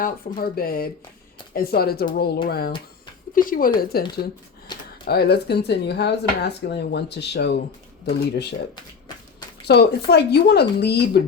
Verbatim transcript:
out from her bed and started to roll around because she wanted attention. All right, let's continue. How does the masculine want to show the leadership? So it's like you want to lead with